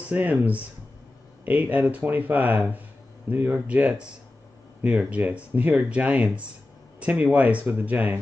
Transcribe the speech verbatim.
Sims, eight out of twenty-five. New York Jets. New York Jets. New York Giants. Timmy Weiss with the Giants.